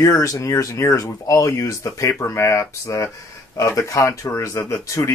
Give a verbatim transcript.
years and years and years, we've all used the paper maps, the uh, the contours, the, the two D